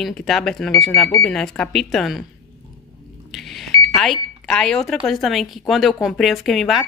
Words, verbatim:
que tá aberto o negocinho da bobina, vai ficar pitando. Aí, aí outra coisa também, que quando eu comprei, eu fiquei me batendo.